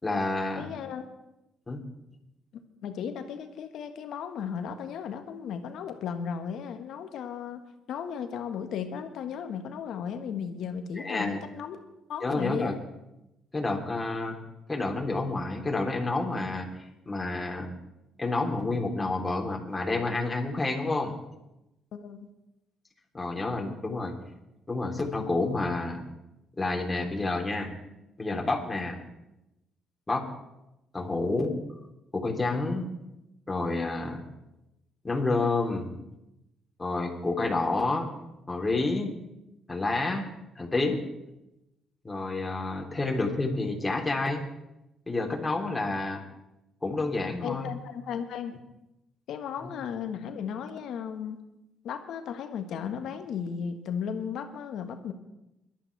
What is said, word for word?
Cái là uh, mày chỉ tao cái cái cái cái cái món mà hồi đó tao nhớ hồi đó có, mày có nấu một lần rồi á, nấu cho nấu cho, cho buổi tiệc đó, tao nhớ là mày có nấu rồi á, vì bây giờ mày chỉ tao cái à cách nấu món nhớ nhớ rồi. này. Cái đợt ờ, cái đợt đám giỗ ngoại, cái đợt đó em nấu mà mà em nấu mà nguyên một nồi vợ mà mà đem ăn ăn cũng khen đúng không? Ừ. Rồi nhớ rồi, đúng rồi, đúng rồi, sức rau củ mà là vậy nè. Bây giờ nha, bây giờ là bắp nè, bắp, đậu hũ, củ cải trắng, rồi à, nấm rơm, rồi củ cải đỏ, ngò rí, hành lá, hành tím, rồi à, thêm được thêm thì chả chay. Bây giờ cách nấu là cũng đơn giản Ê, thôi. khoan khoan khoan khoan, cái món ờ, nãy mày nói um, bắp á, tao thấy ngoài chợ nó bán gì tùm lum bắp á, rồi bắp